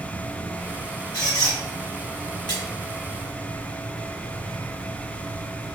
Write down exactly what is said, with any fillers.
(no speech)